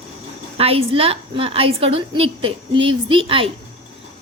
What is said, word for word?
आईजला eyes कडून निघते, lives दी आई.